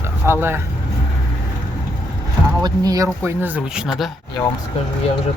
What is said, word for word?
але а однією рукою незручно, да? Я вам скажу, я вже